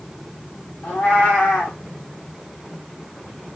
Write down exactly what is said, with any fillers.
(no speech)